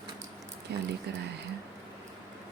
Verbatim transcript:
क्या लेकर आया है।